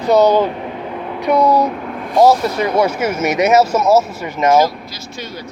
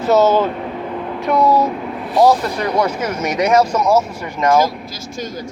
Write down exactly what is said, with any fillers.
So, two officers, or excuse me, they have some officers now. Two, just two.